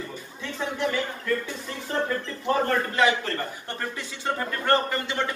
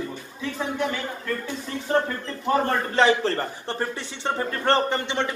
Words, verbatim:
ठीक सेमती आम fifty six row fifty four multiply करबा तो fifty six row fifty four केमती